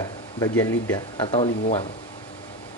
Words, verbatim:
bagian lidah atau linguang.